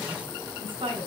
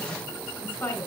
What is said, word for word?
In spite of